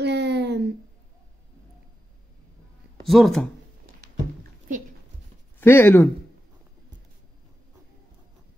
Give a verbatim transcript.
زرت. فعل. فعل.